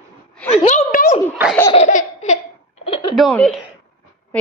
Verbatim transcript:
No, don't! Don't.